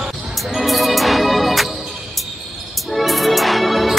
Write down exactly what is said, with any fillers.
(no speech)